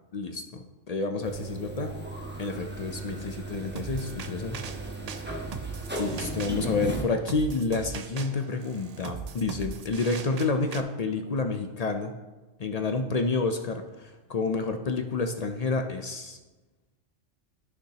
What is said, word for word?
Listo. Eh, vamos a ver si eso es verdad. En efecto, es mil seiscientos setenta y seis. Listo. Vamos a ver por aquí la siguiente pregunta. Dice, el director de la única película mexicana en ganar un premio Oscar como mejor película extranjera es...